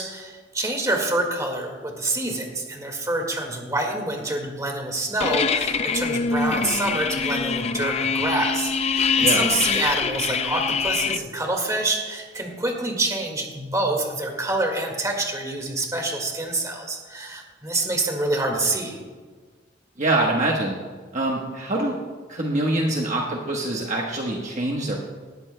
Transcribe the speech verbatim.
change their fur color with the seasons, and their fur turns white in winter to blend in with snow, and turns brown in summer to blend in with dirt and grass. And yeah. some sea animals, like octopuses and cuttlefish, can quickly change both their color and texture using special skin cells. And this makes them really hard to see. Yeah, I'd imagine. Um, how do chameleons and octopuses actually change their